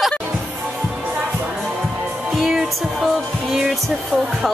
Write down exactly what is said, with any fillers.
Beautiful, beautiful color.